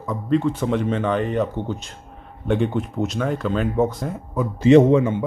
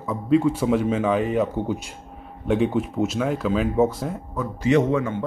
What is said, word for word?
अब भी कुछ समझ में ना आए, आपको कुछ लगे कुछ पूछना है, कमेंट बॉक्स है और दिया हुआ नंबर